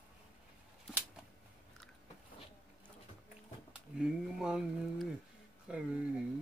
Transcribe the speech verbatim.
Những mong như